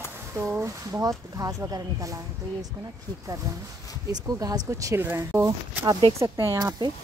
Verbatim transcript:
तो बहुत घास वगैरह निकला है, तो ये इसको ना ठीक कर रहे हैं, इसको घास को छिल रहे हैं। तो आप देख सकते हैं यहाँ पे